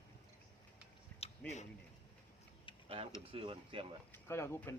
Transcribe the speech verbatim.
มีบ่มีเนี่ยอาหารขึ้นซื้อมันเตรียมไว้ก็จะทุบเป็น